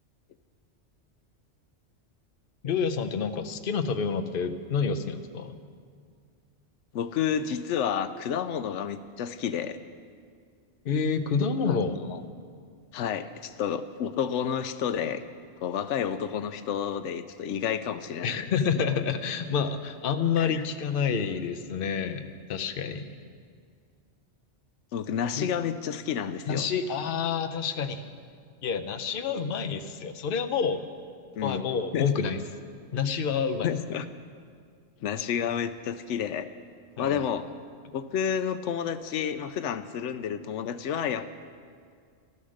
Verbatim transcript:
りょうやさんってなんか好きな食べ物って何が好きなんですか？僕、実は果物がめっちゃ好きで、えー、果あ物。の、はい、ちょっと男の人で、こう若い男の人でちょっと意外かもしれないんですけど、まあ、あんまり聞かないですね。確かに。僕、梨がめっちゃ好きなんですよ。梨、ああ、確かに。いや、梨はうまいですよ。それはもう、まあうん。もう文句ないです。梨はうまいですね。梨がめっちゃ好きで、まあではい。も、僕の友達、まあ普段つるんでる友達は、やっ